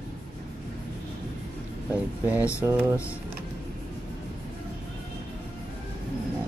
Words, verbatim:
five pesos.